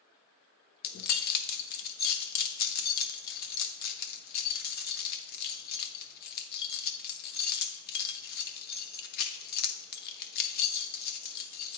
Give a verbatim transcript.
(no speech)